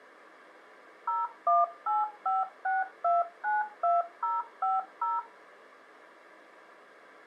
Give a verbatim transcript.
(no speech)